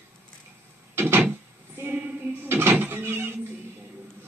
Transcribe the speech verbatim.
Standard pixel